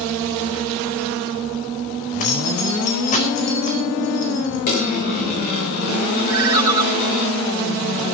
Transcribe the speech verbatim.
(no speech)